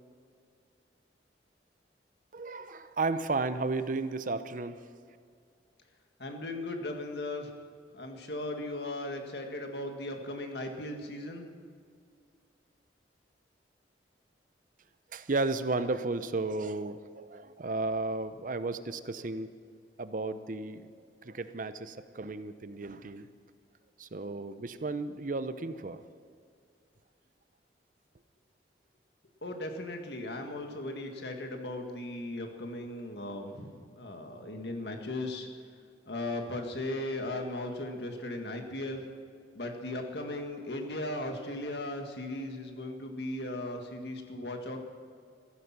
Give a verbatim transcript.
I'm fine. How are you doing this afternoon? I'm doing good, Ravinder. I'm sure you are excited about the upcoming I P L season. Yeah, this is wonderful. So, uh, I was discussing about the cricket matches upcoming with Indian team. So, which one you are looking for? Oh, definitely. I'm also very excited about the upcoming uh, uh, Indian matches. Uh, per se, I'm also interested in I P L, but the upcoming India Australia series is going to be a series to watch out